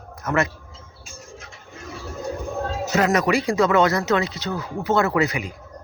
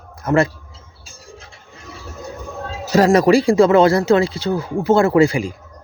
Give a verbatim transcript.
আমরা রান্না করি, কিন্তু আমরা অজান্তে অনেক কিছু উপকারও করে ফেলি।